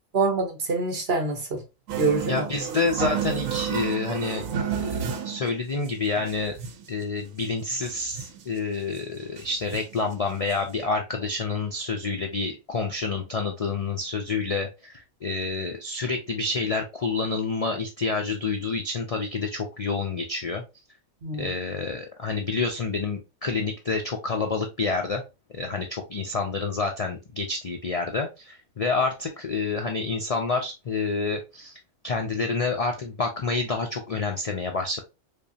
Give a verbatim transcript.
Sormadım. Senin işler nasıl? Yorucu Ya mu? bizde zaten ilk e, hani söylediğim gibi yani e, bilinçsiz e, işte reklamdan veya bir arkadaşının sözüyle bir komşunun tanıdığının sözüyle e, sürekli bir şeyler kullanılma ihtiyacı duyduğu için tabii ki de çok yoğun geçiyor. Hmm. E, hani biliyorsun benim klinikte çok kalabalık bir yerde. E, hani çok insanların zaten geçtiği bir yerde. Ve artık e, hani insanlar e, kendilerine artık bakmayı daha çok önemsemeye başladı.